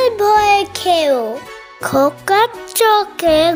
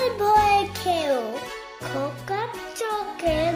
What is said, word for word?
ভয় খেয়েও খোকার চোখে